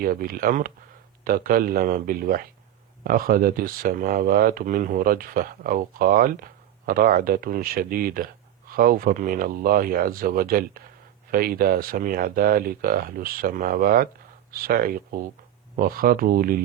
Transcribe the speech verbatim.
بالأمر تكلم بالوحي أخذت السماوات منه رجفة أو قال رعدة شديدة خوفا من الله عز وجل فإذا سمع ذلك أهل السماوات صعقوا وخروا لله